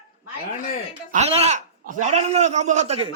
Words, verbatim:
అసలు ఎవరైనా కాంబో కొత్తకి